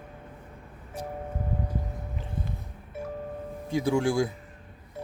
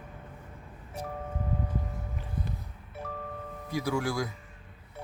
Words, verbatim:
Підрульовий